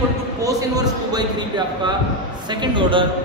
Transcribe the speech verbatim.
cos inverse two by three पे आपका second order